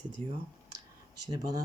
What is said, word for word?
diyor. Şimdi bana